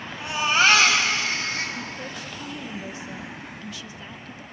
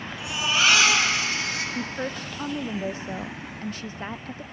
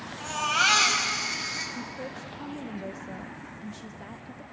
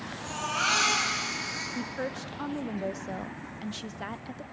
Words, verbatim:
He perched on the windowsill, and she sat at the